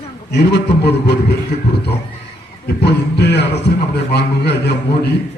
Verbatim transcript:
இருபத்தி ஒன்பது கோடி பேருக்கு கொடுத்தோம். இப்போ இன்றைய அரசு நம்முடைய மாண்புமிகு ஐயா மோடி